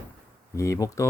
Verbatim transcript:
이복도